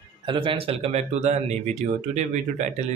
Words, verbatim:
Hello friends, welcome back to the new video. Today video title is